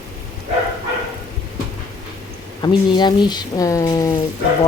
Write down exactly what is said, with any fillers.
আমি নিরামিষ